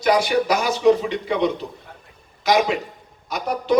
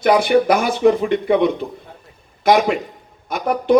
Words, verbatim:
चारशे दहा square foot इतका भरतो कार्पेट. आता तो